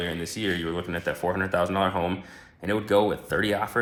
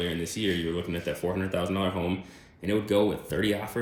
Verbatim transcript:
in this year, you were looking at that four hundred thousand dollar home, and it would go with thirty offers.